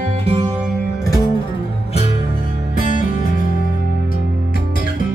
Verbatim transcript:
(no speech)